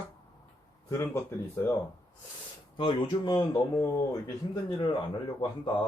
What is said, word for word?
들은 것들이 있어요. 어, 요즘은 너무 이게 힘든 일을 안 하려고 한다.